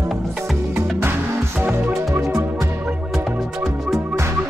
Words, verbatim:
(no speech)